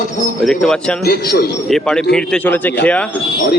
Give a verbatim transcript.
দেখতে পাচ্ছেন এপারে ভিড়তে চলেছে খেয়া।